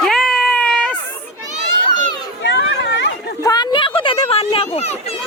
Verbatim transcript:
yes Vanya को दे दे वान्या को